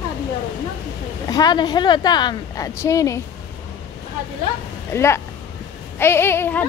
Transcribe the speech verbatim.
هذا حلو طعم تشيني. هذه لا؟ لا. اي اي اي هذا